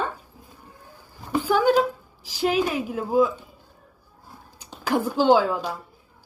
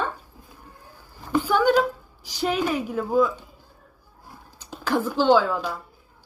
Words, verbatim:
Bu sanırım şeyle ilgili, bu Kazıklı Voyvoda.